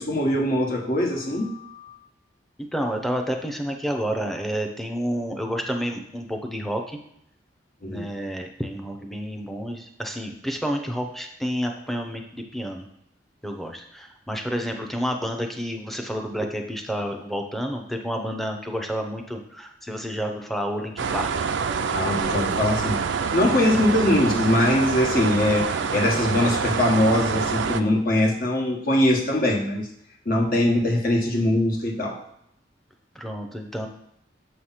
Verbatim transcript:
costuma ouvir alguma outra coisa, assim? Então, eu tava até pensando aqui agora, é, tem um, eu gosto também um pouco de rock, Uhum. né? Tem rock bem bons, assim, principalmente rocks que tem acompanhamento de piano, eu gosto. Mas, por exemplo, tem uma banda que você falou do Black Eyed Peas está voltando, teve uma banda que eu gostava muito, se você já ouviu falar, o Linkin Park. Ah, já ouvi falar assim. Não conheço muitas músicas, mas assim, é, é dessas bandas super famosas, assim, que todo mundo conhece, não conheço também, mas não tem muita referência de música e tal. Pronto, então